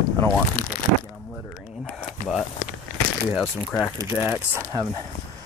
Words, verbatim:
I don't want people thinking I'm littering, but we have some Cracker Jacks. Haven't